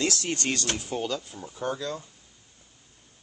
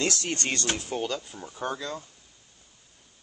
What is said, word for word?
These seats easily fold up for more cargo.